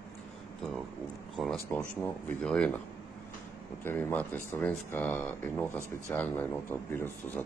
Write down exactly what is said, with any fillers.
To je nasplošno video ena. Potem imate slovenska enota, specialna enota v Pirovcu za